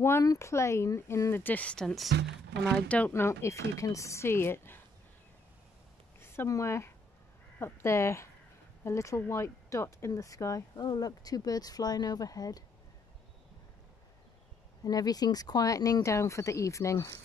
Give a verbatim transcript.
One plane in the distance, and I don't know if you can see it. Somewhere up there, a little white dot in the sky. Oh look, two birds flying overhead. And everything's quietening down for the evening.